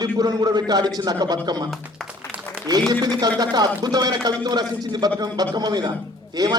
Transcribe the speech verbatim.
పూలను కూడా పెట్టి ఆడించింది అక్క బతుకమ్మ. ఏం చెప్పింది కవిత? అద్భుతమైన కవిత్వం రచించింది బతుకమ్మ బతుకమ్మ మీద. ఏమని